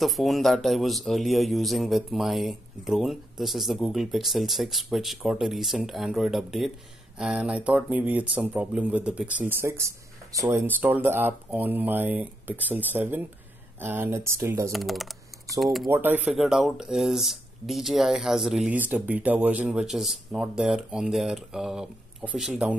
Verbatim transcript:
the phone that I was earlier using with my drone. This is the Google Pixel six, which got a recent Android update, and I thought maybe it's some problem with the Pixel six. So I installed the app on my Pixel seven and it still doesn't work. So what I figured out is D J I has released a beta version which is not there on their uh, official download.